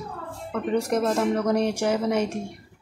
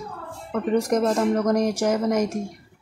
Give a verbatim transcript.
और फिर उसके बाद हम लोगों ने ये चाय बनाई थी।